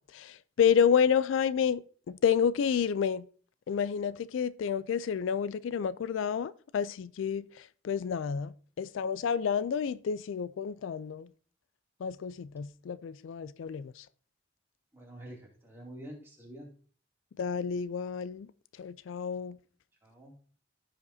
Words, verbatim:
Pero bueno, Jaime, tengo que irme. Imagínate que tengo que hacer una vuelta que no me acordaba, así que pues nada, estamos hablando y te sigo contando más cositas la próxima vez que hablemos. Bueno, Angélica, que te vaya muy bien, que estés bien. Dale igual. Chao, chao. Chao.